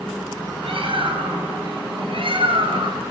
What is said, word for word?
(no speech)